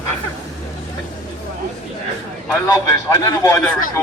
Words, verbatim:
I love this. I don't know why I don't record.